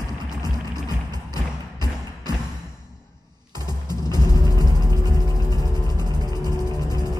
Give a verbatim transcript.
(no speech)